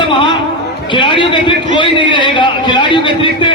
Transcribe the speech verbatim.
वहाँ खिलाड़ियों के अतिरिक्त कोई नहीं रहेगा, खिलाड़ियों के अतिरिक्त